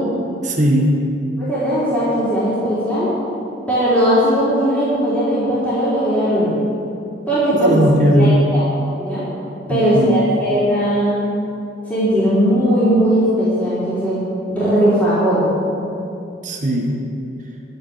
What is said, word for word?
Sí. ¿Me entiendes? O sea, que sean especial, pero no así como que, ay, como ella me dio un pantalón, le voy a dar uno. Porque Sí, pues esa no es la entiendo. idea, ¿ya? Pero sí Ujú. hacerla sentir muy, muy especial, que se refajó. Sí.